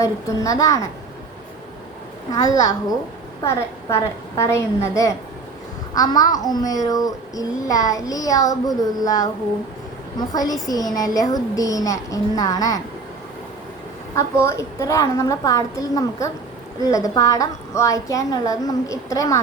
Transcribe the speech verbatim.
വരുത്തുന്നതാണ്. അല്ലാഹു പറ പറ പറയുന്നത് അമാ ഉമിറു ഇല്ല ലിയഅ്ബുദുല്ലാഹു മുഖ്ലിസീന ലഹുദ്ദീന എന്നാണ്. അപ്പോൾ ഇത്രയാണ് നമ്മുടെ പാഠത്തിൽ നമുക്ക് ഉള്ളത്. പാഠം വായിക്കാനുള്ളത് നമുക്ക് ഇത്രയും